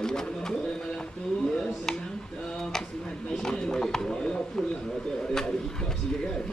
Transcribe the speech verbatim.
Menang persembahan baik. Walaupun lah ada ada hiccup sikit kan.